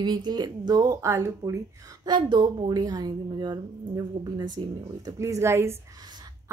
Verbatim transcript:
बीवी के लिए दो आलू पूड़ी, मतलब दो पूड़ी खानी थी मुझे और मुझे वो भी नसीब नहीं हुई। तो प्लीज़ गाइज़